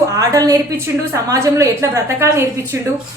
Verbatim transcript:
ఆటలు నేర్పించిండు, సమాజంలో ఎట్లా బ్రతకాలు నేర్పించిండు.